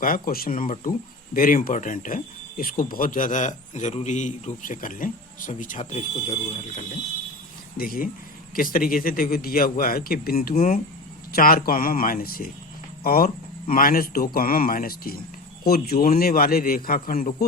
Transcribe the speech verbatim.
का question number two very important है, इसको बहुत ज़्यादा ज़रूरी रूप से कर लें, सभी छात्र इसको ज़रूर हल कर लें। देखिए किस तरीके से, देखो दिया हुआ है कि बिंदुओं चार कॉमा माइनस एक और माइनस दो कॉमा माइनस तीन को जोड़ने वाले रेखाखंड को